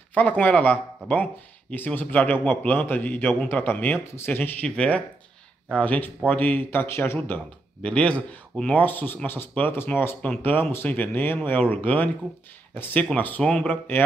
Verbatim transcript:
Fala com ela lá, tá bom? E se você precisar de alguma planta, de, de algum tratamento, se a gente tiver, a gente pode estar te ajudando, beleza? O nossos, nossas plantas nós plantamos sem veneno, é orgânico, é seco na sombra, é